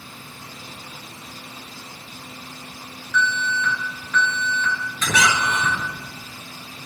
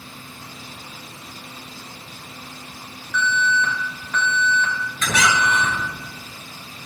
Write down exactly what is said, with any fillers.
(no speech)